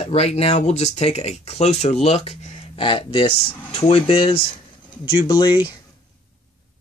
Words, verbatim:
Right now we'll just take a closer look at this Toy Biz Jubilee